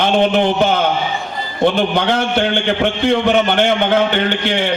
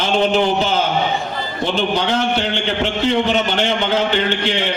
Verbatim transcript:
ನಾನು ಒಂದು ಒಬ್ಬ ಒಂದು ಮಗ ಅಂತ ಹೇಳಲಿಕ್ಕೆ, ಪ್ರತಿಯೊಬ್ಬರ ಮನೆಯ ಮಗ ಅಂತ ಹೇಳಲಿಕ್ಕೆ